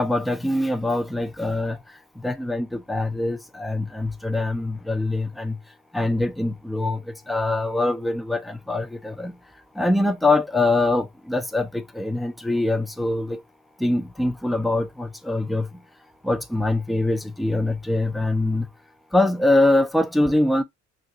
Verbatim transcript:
about talking me about like uh, then went to Paris and Amsterdam, Berlin, and ended in Rome. It's a whirlwind but unforgettable. And you know, thought uh, that's a big inventory. I'm so like think thankful about what's uh, your what's my favorite city on a trip, and cause uh, for choosing one